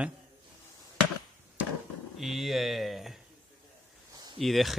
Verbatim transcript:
y, eh, y deje